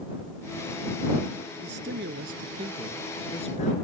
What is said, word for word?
The stimulus to thinking was felt